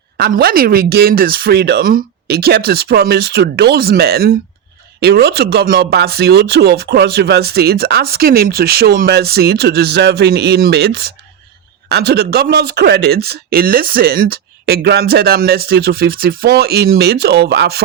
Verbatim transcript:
And when he regained his freedom, he kept his promise to those men. He wrote to Governor Bassey Otu of Cross River State asking him to show mercy to deserving inmates. And to the governor's credit, he listened. He granted amnesty to fifty-four inmates of Afar